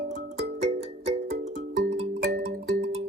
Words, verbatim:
(no speech)